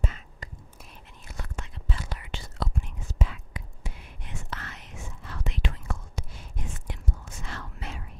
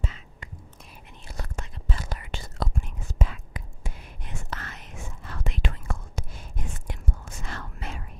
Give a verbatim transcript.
pack, and he looked like a peddler just opening his pack. His eyes, how they twinkled, his dimples, how merry.